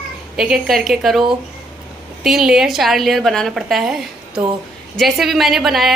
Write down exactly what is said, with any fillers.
एक एक करके करो, तीन लेयर चार लेयर बनाना पड़ता है। तो जैसे भी मैंने बनाया